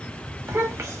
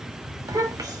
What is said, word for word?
tack